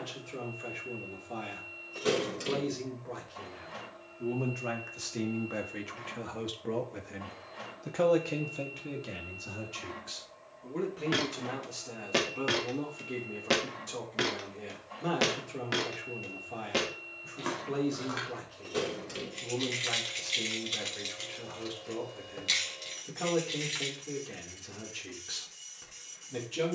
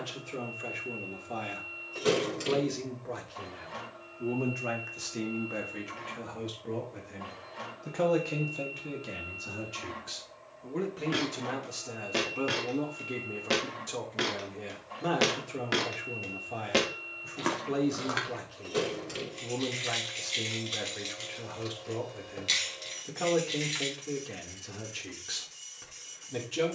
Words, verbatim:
had thrown fresh wood on the fire, blazing brightly now. The woman drank the steaming beverage which her host brought with him. The colour came faintly again into her cheeks. Will it please you to mount the stairs? Bertha will not forgive me if I keep talking around here. Madge had thrown fresh wood on the fire, which was blazing brightly now. The woman drank the steaming beverage which her host brought with him. The colour came faintly again into her cheeks. And if Joe